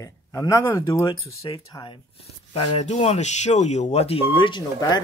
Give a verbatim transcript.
I'm not going to do it to save time, but I do want to show you what the original battery